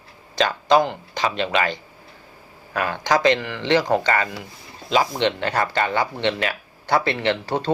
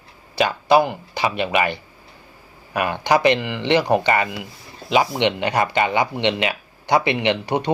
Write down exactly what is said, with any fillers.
จะต้องทำอย่างไรอ่าถ้าเป็นเรื่องของการรับเงินนะครับการรับเงินเนี่ยถ้าเป็นเงินทั่ว